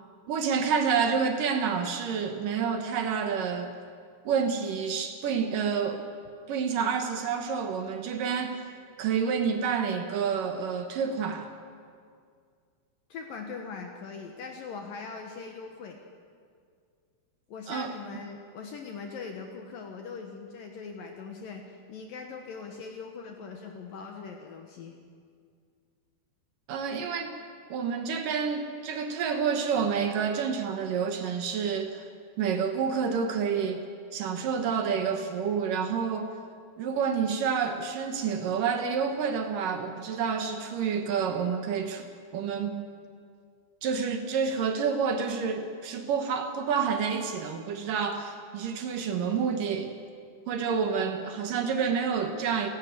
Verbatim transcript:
目前看起来这个电脑是没有太大的问题，是不影呃不影响二次销售。我们这边可以为你办理一个呃退款。退款退款可以，但是我还要一些优惠。我像你们，嗯、我是你们这里的顾客，我都已经在这里买东西了，你应该都给我些优惠或者是红包之类的东西。呃，因为我们这边这个退货是我们一个正常的流程，是每个顾客都可以享受到的一个服务。然后，如果你需要申请额外的优惠的话，我不知道是出于一个我们可以出我们。就是这和退货就是是不好不包含在一起的，我不知道你是出于什么目的，或者我们好像这边没有这样一